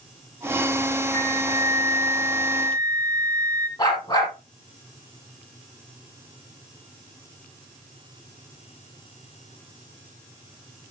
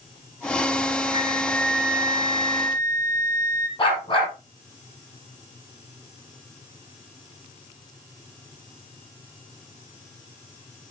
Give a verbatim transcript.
(no speech)